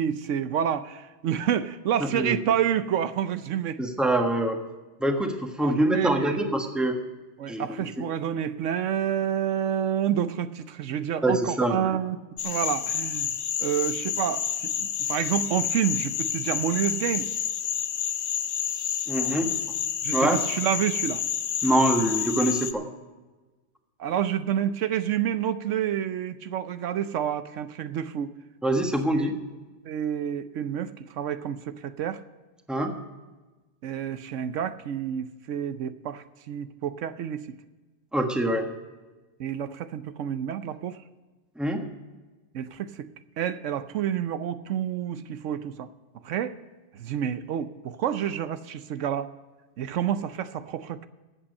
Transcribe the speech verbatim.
c'est voilà, la série est à eux, quoi, en résumé. C'est ça, ouais, ouais. Bah écoute, faut, faut que je me mette à Après, regarder parce que. ouais, je- après, je je- pourrais donner plein d'autres titres. Je vais dire Ouais, c'est encore ça. plein. Voilà. Euh, je sais pas. si- par exemple, en film, je peux te dire Molly's Game. Mhm. Je sais Ouais. pas si tu l'as vu, celui-là. Non, je ne connaissais pas. Alors, je vais te donner un petit résumé, note-le et tu vas le regarder, ça va être un truc de fou. Vas-y, c'est bon, dit. C'est une meuf qui travaille comme secrétaire Hein? euh, chez un gars qui fait des parties de poker illicites. Ok, ouais. Et il la traite un peu comme une merde, la pauvre. Hein? Et le truc, c'est qu'elle, elle a tous les numéros, tout ce qu'il faut et tout ça. Après, elle se dit, mais oh, pourquoi je, je reste chez ce gars-là? Et elle commence à faire sa propre